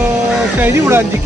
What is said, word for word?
Kayak ini udah anjing.